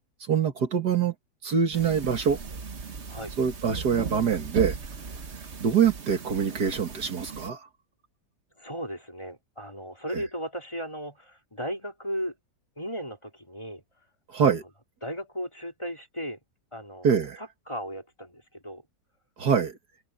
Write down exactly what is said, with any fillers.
そんな言葉の通じない場所、はい。そういう場所や場面で、どうやってコミュニケーションってしますか？そうですね。あの、それええ。で言うと私、あの、大学にねんの時に、はい。あの、大学を中退して、あの、ええ。サッカーをやってたんですけど、はい。